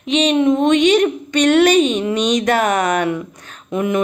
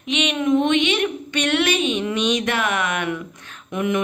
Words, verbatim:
என் உயிர் பிள்ளை நீதான். உன்